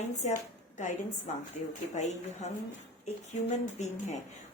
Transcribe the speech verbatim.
से आप गाइडेंस मांगते हो कि भाई हम एक ह्यूमन बीइंग है